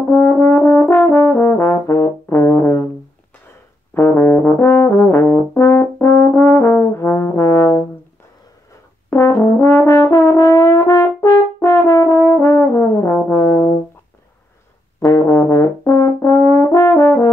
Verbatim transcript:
(no speech)